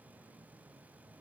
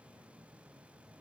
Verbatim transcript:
(no speech)